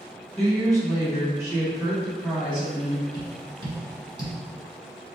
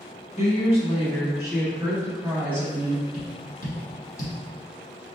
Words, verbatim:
Two years later, she had heard the cries of an